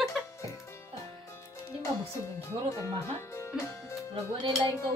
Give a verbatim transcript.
Ini mah busog ng hurot ang maha. Laguan nila yung